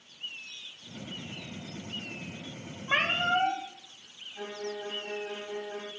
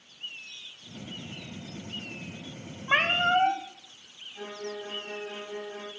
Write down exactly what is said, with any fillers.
(no speech)